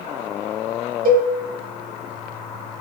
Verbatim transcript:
(no speech)